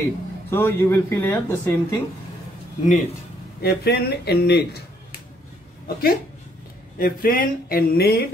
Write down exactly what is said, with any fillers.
So you will fill here the same thing, need. A friend and need. Okay, a friend and need.